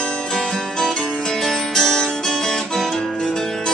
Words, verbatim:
(no speech)